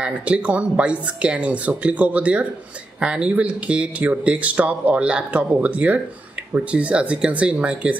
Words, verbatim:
and click on by scanning. So click over there and you will get your desktop or laptop over there, which is, as you can see, in my case